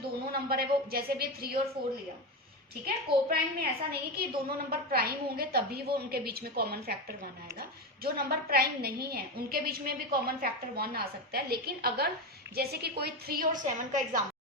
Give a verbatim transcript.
दोनों नंबर है वो जैसे भी थ्री और फोर लिया, ठीक है। को प्राइम में ऐसा नहीं है कि दोनों नंबर प्राइम होंगे तभी वो उनके बीच में कॉमन फैक्टर वन आएगा। जो नंबर प्राइम नहीं है उनके बीच में भी कॉमन फैक्टर वन आ सकता है, लेकिन अगर जैसे कि कोई थ्री और सेवन का एग्जाम्पल